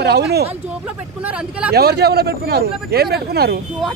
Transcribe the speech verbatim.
అవును జోబులో పెట్టుకున్నారు అందుకే ఎవరు జోబులో పెట్టుకున్నారు ఏం పెట్టుకున్నారు